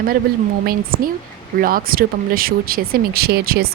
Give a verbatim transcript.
Memorable మూమెంట్స్ని vlogs రూపంలో shoot చేసి మీకు షేర్ చేసుకుంటాను.